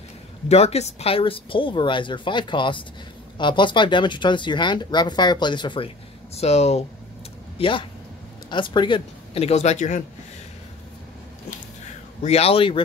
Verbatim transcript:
Darkest Pyrus Pulverizer, five cost, uh, plus five damage, return this to your hand, rapid fire, play this for free. So, yeah, that's pretty good. And it goes back to your hand. Reality Rip